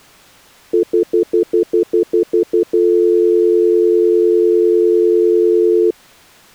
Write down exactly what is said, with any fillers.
(no speech)